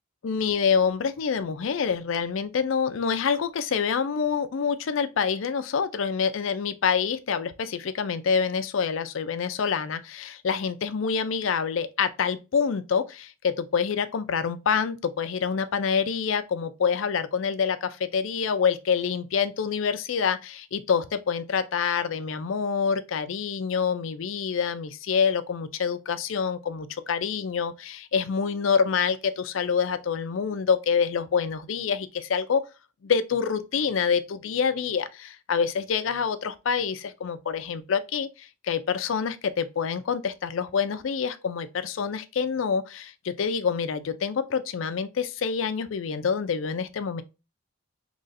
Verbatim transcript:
Ni de hombres ni de mujeres, realmente no no es algo que se vea mu mucho en el país de nosotros. En me en el mi país, te hablo específicamente de Venezuela, soy venezolana, la gente es muy amigable a tal punto que tú puedes ir a comprar un pan, tú puedes ir a una panadería, como puedes hablar con el de la cafetería o el que limpia en tu universidad, y todos te pueden tratar de mi amor, cariño, mi vida, mi cielo, con mucha educación, con mucho cariño. Es muy normal que tú saludes a todo el mundo, que des los buenos días y que sea algo de tu rutina, de tu día a día. A veces llegas a otros países, como por ejemplo aquí, que hay personas que te pueden contestar los buenos días, como hay personas que no. Yo te digo, mira, yo tengo aproximadamente seis años viviendo donde vivo en este momento.